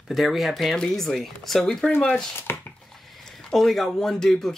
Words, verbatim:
But there we have Pam Beesly. So we pretty much only got one duplicate